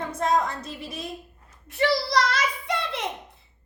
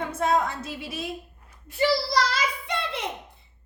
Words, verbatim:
Comes out on D V D July seventh.